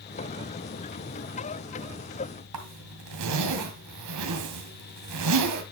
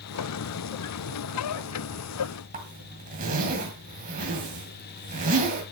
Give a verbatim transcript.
(no speech)